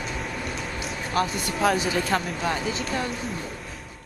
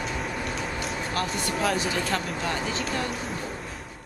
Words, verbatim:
After supposedly coming back. Did you go?